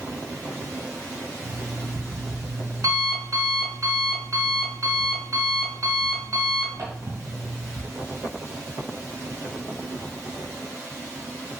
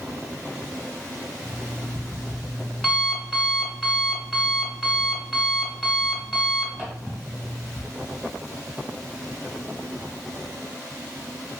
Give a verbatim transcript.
(no speech)